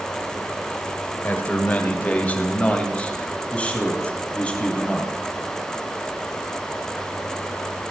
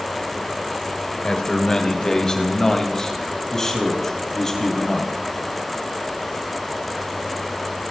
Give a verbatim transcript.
After many days and nights, the search was given up.